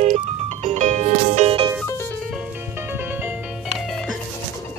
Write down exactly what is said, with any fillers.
(no speech)